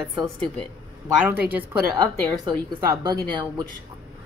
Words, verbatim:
That's so stupid. Why don't they just put it up there so you can stop bugging them, which